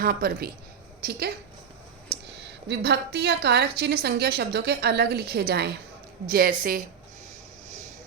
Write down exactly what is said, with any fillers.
यहाँ पर भी, ठीक है। विभक्ति या कारक चिन्ह संज्ञा शब्दों के अलग लिखे जाएं, जैसे